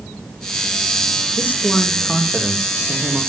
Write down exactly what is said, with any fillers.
His blind confidence in him